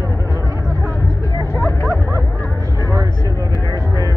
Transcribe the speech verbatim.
Or a shitload of hairspray.